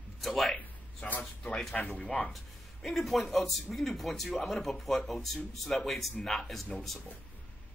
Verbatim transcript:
delay. So how much delay time do we want? We can do point oh two. We can do point two. I'm going to put point oh two so that way it's not as noticeable.